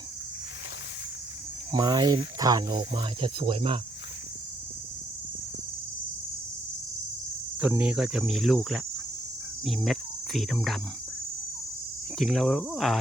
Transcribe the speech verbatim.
ไม้ถ่านออกมาจะสวยมากต้นนี้ก็จะมีลูกแล้วมีเม็ดสีดำๆจริงแล้ว